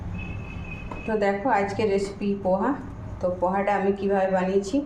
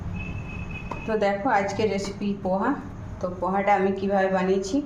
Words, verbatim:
তো দেখো আজকে রেসিপি পোহা। তো পোহাটা আমি কিভাবে বানিয়েছি